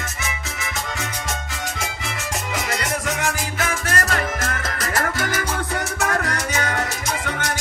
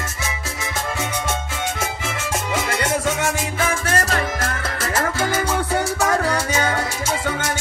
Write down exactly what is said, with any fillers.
(no speech)